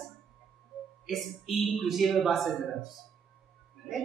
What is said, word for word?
es inclusive base de datos. ¿Vale?